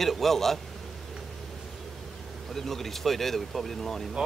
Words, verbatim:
Hit it well though. I didn't look at his feet either, we probably didn't line him up.